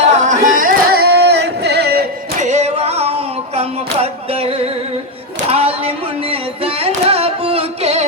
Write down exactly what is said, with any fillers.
मुकद्दर जालिम ने ज़ैनब के